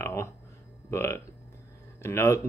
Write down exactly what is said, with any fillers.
now, but another